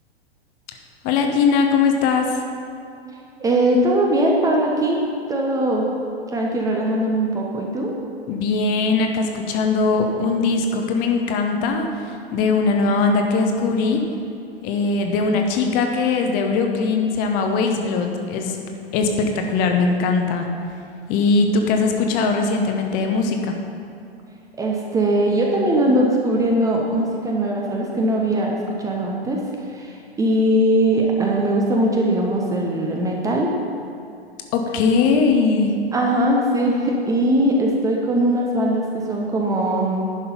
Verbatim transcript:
Hola Gina, ¿cómo estás? Eh, ¿todo bien, Pablo? Aquí, todo tranquilo, relajándome un poco. ¿Y tú? Bien, acá escuchando un disco que me encanta de una nueva banda que descubrí, eh, de una chica que es de Brooklyn, se llama Waste Blood, es espectacular, me encanta. ¿Y tú qué has escuchado recientemente de música? Este, yo también ando descubriendo música nueva, ¿sabes? Que no había escuchado antes. Y ah, me gusta mucho, digamos, el metal. Ok, Ajá, sí. Y estoy con unas bandas que son como